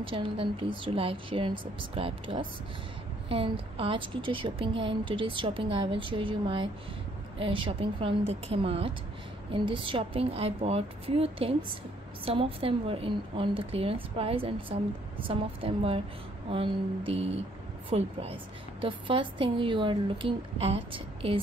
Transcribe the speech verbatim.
channel, then please do like, share and subscribe to us. And आज की जो shopping है, in today's shopping I will show you my uh, shopping from the Kmart. In this shopping I bought few things. Some of them were in on the clearance price and some some of them were on the full price. The first thing you are looking at is